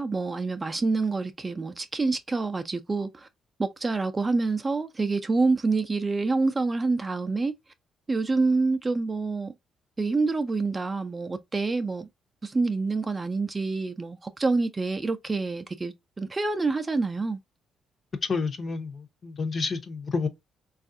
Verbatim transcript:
뭐 아니면 맛있는 거 이렇게 뭐 치킨 시켜 가지고 먹자라고 하면서 되게 좋은 분위기를 형성을 한 다음에 "요즘 좀 뭐 되게 힘들어 보인다. 뭐 어때? 뭐 무슨 일 있는 건 아닌지 뭐 걱정이 돼." 이렇게 되게 좀 표현을 하잖아요. 그쵸. 요즘은 뭐 넌지시 좀 물어보고